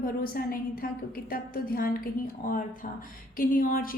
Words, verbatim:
भरोसा नहीं था, क्योंकि तब तो ध्यान कहीं और था, किन्हीं और